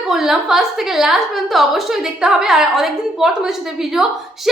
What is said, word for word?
করলাম ফার্স্ট থেকে লাস্ট পর্যন্ত অবশ্যই দেখতে হবে। আর অনেকদিন পর তোমাদের সাথে ভিডিও